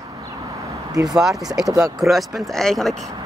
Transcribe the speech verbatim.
Die vaart is echt op dat kruispunt eigenlijk.